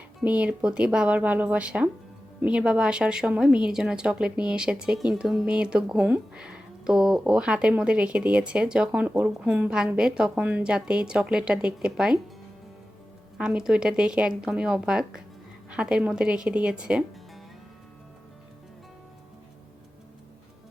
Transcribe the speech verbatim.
মেয়ের প্রতি বাবার ভালোবাসা। মিহির বাবা আসার সময় মিহির জন্য চকলেট নিয়ে এসেছে, কিন্তু মেয়ে তো ঘুম, তো ও হাতের মধ্যে রেখে দিয়েছে। যখন ওর ঘুম ভাঙবে তখন যাতে চকলেটটা দেখতে পায়। আমি তো এটা দেখে একদমই অবাক, হাতের মধ্যে রেখে দিয়েছে।